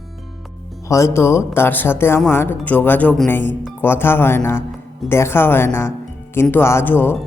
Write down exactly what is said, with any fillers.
হয়তো তার সাথে আমার যোগাযোগ নেই, কথা হয় না, দেখা হয় না, কিন্তু আজও